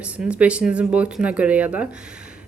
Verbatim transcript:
beşinizin boyutuna göre ya da